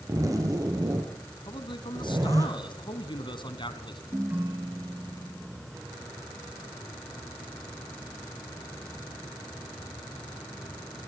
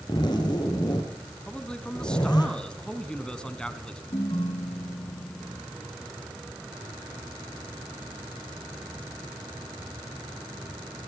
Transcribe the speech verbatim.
Probably from the stars, the whole universe undoubtedly.